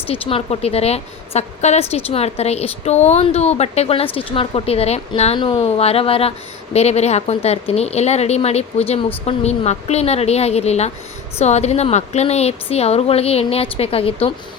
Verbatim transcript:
Stitch ಮಾಡಿಕೊಟ್ಟಿದ್ದಾರೆ, ಸಕ್ಕದ stitch ಮಾಡ್ತಾರೆ. ಎಷ್ಟೊಂದು ಬಟ್ಟೆಗಳನ್ನ ಸ್ಟಿಚ್ ಮಾಡಿಕೊಟ್ಟಿದ್ದಾರೆ. ನಾನು ವಾರ ವಾರ ಬೇರೆ ಬೇರೆ ಹಾಕ್ಕೊತಾ ಇರ್ತೀನಿ. ಎಲ್ಲ ರೆಡಿ ಮಾಡಿ ಪೂಜೆ ಮುಗಿಸ್ಕೊಂಡು ಮೀನು ಮಕ್ಕಳು ಇನ್ನೂ ರೆಡಿ ಆಗಿರಲಿಲ್ಲ. ಸೊ ಅದರಿಂದ ಮಕ್ಕಳನ್ನ ಎಪ್ಪಿಸಿ ಅವ್ರಗಳಿಗೆ ಎಣ್ಣೆ ಹಚ್ಚಬೇಕಾಗಿತ್ತು.